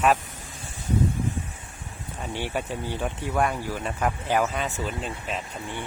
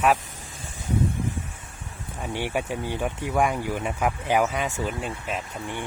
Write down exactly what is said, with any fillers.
ครับตอนนี้ก็จะมีรถที่ว่างอยู่นะครับ แอล ห้าศูนย์หนึ่งแปด คันนี้